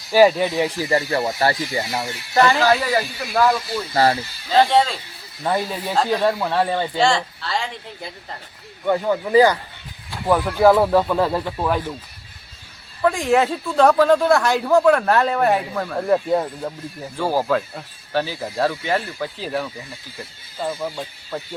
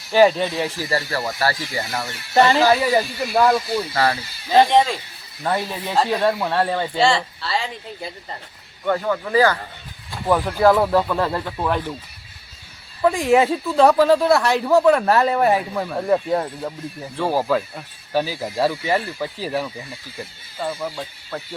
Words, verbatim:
એ dead એસી હજાર રૂપિયા હોતા છે પહેનાવડી લાલ કોઈ ના નહીં નહીં લે એસી હજાર માં ના લેવાય પેલો આયા નહીં થઈ ગયા તારે કશો વાંધો નહીં પોલસો ચાલો દસ પંદર હજાર રૂપિયા તોડાઈ દઉં પણ એસી તું દસ પંદર થોડા હાઈટમાં પડે ના લેવાય હાઈટમાં એટલે પ્યાર ગબડી પ્યાર જો ભાઈ તને એક હજાર રૂપિયા આલ્યું પચીસ હજાર રૂપિયા નક્કી કરી દે પચીસ